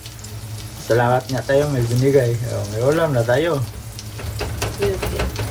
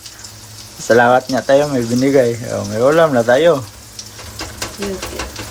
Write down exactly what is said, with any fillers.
Salamat nga tayo, may binigay. Oh, may ulam na tayo.